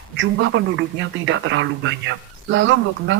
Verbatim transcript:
jumlah penduduknya tidak terlalu banyak. Lalu Muknang